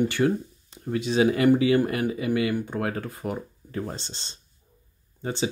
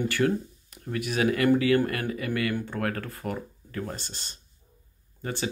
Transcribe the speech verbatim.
Intune, which is an M D M and M A M provider for devices. That's it.